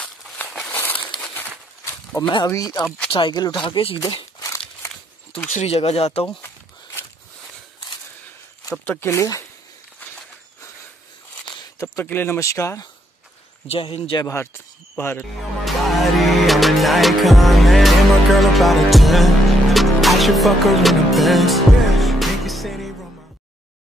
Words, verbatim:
और मैं अभी अब साइकिल उठा के सीधे दूसरी जगह जाता हूँ। तब तक के लिए तब तक के लिए नमस्कार, जय हिंद, जय भारत भारत।